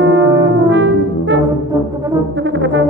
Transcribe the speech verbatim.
(no speech)